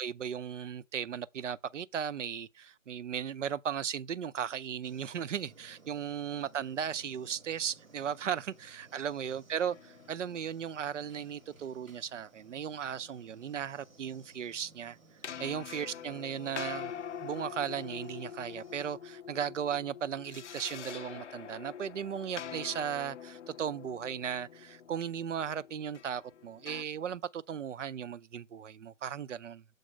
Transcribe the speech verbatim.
iba-iba yung tema na pinapakita, may may me meron pa ngang scene dun yung kakainin yung ano, eh, yung matanda si Eustace, 'di ba? Parang alam mo yun? Pero alam mo yun, yung aral na naituturo niya sa'kin na yung asong yun hinaharap niya yung fears niya. Na yung fears niyang na yun na buong akala niya hindi niya kaya, pero nagagawa niya palang iligtas yung dalawang matanda na puwede mong i-apply sa totoong buhay na kung hindi mo haharapin yung takot mo, eh, walang patutunguhan yung magiging buhay mo, parang gano'n.